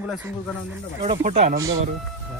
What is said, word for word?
एउटा फोटो हानौँ त बरु।